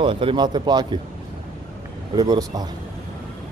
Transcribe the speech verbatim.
Tady máte pláky. Liboros A.